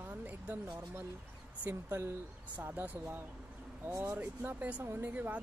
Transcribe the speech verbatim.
एकदम normal, simple, सादा स्वभाव, और इतना पैसा होने के बाद